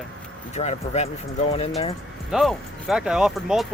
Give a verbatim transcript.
You trying to prevent me from going in there? No. In fact, I offered multiple